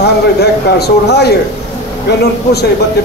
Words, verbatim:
Han redek kar surhaya ganun po sa iba't